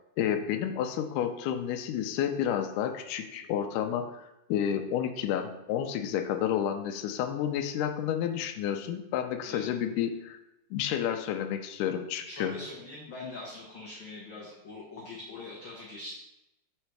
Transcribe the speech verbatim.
Eee, benim asıl korktuğum nesil ise biraz daha küçük. Ortalama eee, on ikiden on sekize kadar olan nesil. Sen bu nesil hakkında ne düşünüyorsun? Ben de kısaca bir, bir, bir şeyler söylemek istiyorum Şöyle çünkü. söyleyeyim, ben de aslında konuşmaya biraz o, o geç oraya o tarafa geç